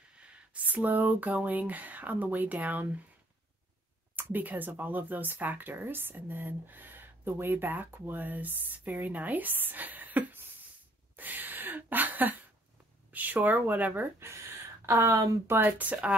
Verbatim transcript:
slow going on the way down because of all of those factors. And then the way back was very nice. Sure, whatever. Um, but uh,